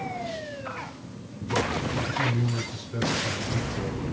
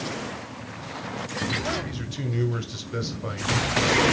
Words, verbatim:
Too numerous to specify.